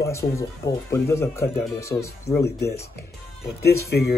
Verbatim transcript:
My souls are both, but it doesn't cut down there, so it's really this. But this figure